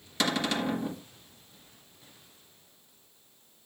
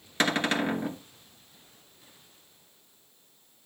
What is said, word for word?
(no speech)